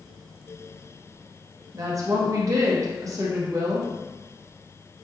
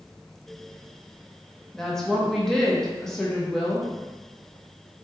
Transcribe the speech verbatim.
"That's what we did," asserted Will.